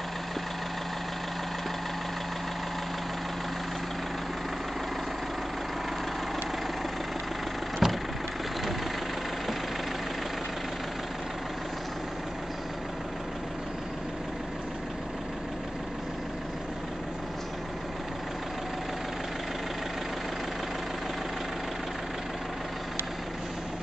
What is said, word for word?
(no speech)